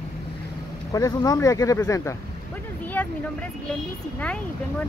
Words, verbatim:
¿Cuál es su nombre y a quién representa? Buenos días, mi nombre es Glendy Sinay y vengo en